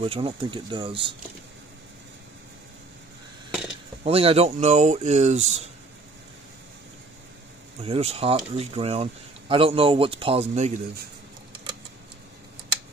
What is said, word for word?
which I don't think it does. One thing I don't know is, okay, there's hot, there's ground. I don't know what's positive negative.